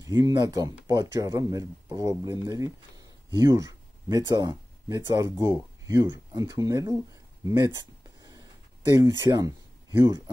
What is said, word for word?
հիմնական պատճառը մեր խնդիրների հյուր մեծա մեծարգո հյուր ընդունելու մեծ տերության հյուր